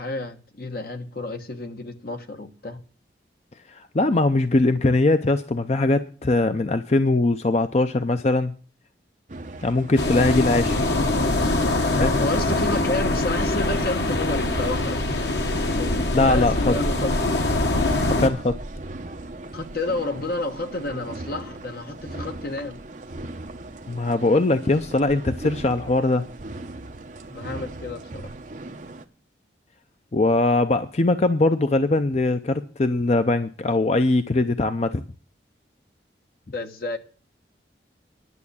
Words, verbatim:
حاجة تقيلة يعني الكورة اي سبعة جيل اتناشر وبتاع. لا، ما هو مش بالامكانيات يا اسطى، ما في حاجات من ألفين وسبعتاشر مثلا، يعني ممكن تلاقيها جيل عاشر. فاهم؟ هو اصلا في مكان بس انا حاسس ان ده كان في ميموري بصراحة. مش لا لا، عارف خط. مكانه خط. مكان خط. خط ايه ده؟ وربنا لو خط ده انا مصلحة، ده انا هحط في خط نام. ما بقول لك يا اسطى، لا انت تسيرش على الحوار ده. انا هعمل كده بصراحة. وبقى في مكان برضو غالبا لكارت البنك او اي كريدت عامه. ده ازاي؟